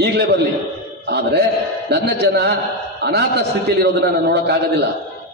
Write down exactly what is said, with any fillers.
ಈಗಲೇ ಬರಲಿ. ಆದರೆ ನನ್ನ ಜನ ಅನಾಥ ಸ್ಥಿತಿಯಲ್ಲಿರೋದನ್ನ ನಾನು ನೋಡೋಕ್ಕಾಗೋದಿಲ್ಲ.